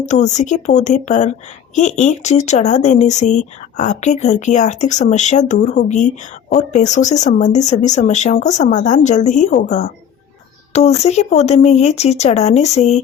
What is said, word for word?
तुलसी के पौधे पर ये एक चीज़ चढ़ा देने से आपके घर की आर्थिक समस्या दूर होगी और पैसों से संबंधित सभी समस्याओं का समाधान जल्द ही होगा। तुलसी के पौधे में ये चीज़ चढ़ाने से